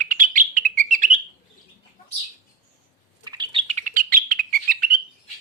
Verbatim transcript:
(no speech)